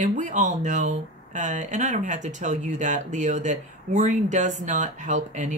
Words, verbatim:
And we all know, uh, and I don't have to tell you that, Leo, that worrying does not help anyone.